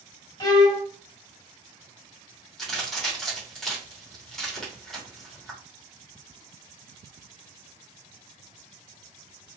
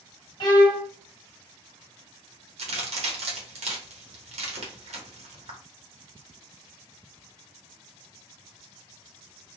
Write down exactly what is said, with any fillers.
(no speech)